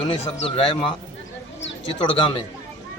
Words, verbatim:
યુનિસ અબ્દુલ રહેમા ચિત્તોડ ગામે